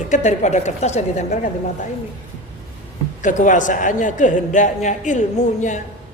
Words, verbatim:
dekat daripada kertas yang ditempelkan di mata ini. Kekuasaannya, kehendaknya, ilmunya,